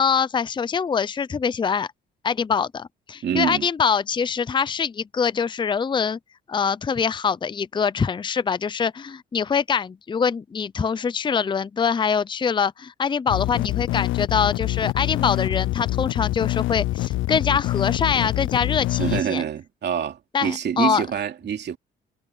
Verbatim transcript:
呃，反首先我是特别喜欢爱丁堡的，因为爱嗯丁堡其实它是一个就是人文呃特别好的一个城市吧，就是你会感，如果你同时去了伦敦，还有去了爱丁堡的话，你会感觉到就是爱丁堡的人他通常就是会更加和善呀，更加热情一些。啊，你但喜你喜呃欢你喜